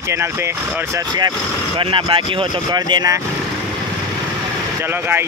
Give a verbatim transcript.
Channel पे और subscribe करना बाकी हो तो कर देना। चलो गाइस।